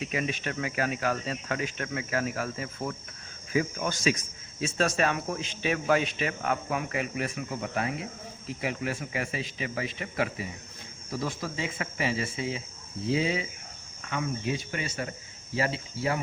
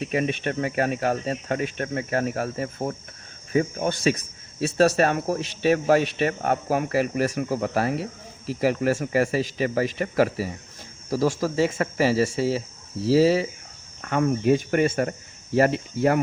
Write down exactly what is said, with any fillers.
Second step में क्या निकालते हैं, थर्ड स्टेप में क्या निकालते हैं, फोर्थ, फिफ्थ और सिक्स। इस तरह से हमको स्टेप बाय स्टेप आपको हम कैलकुलेशन को बताएंगे कि कैलकुलेशन कैसे स्टेप बाय स्टेप करते हैं। तो दोस्तों देख सकते हैं जैसे ये ये हम गेज प्रेशर या या